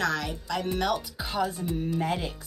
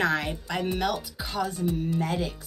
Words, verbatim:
Eye by Melt Cosmetics.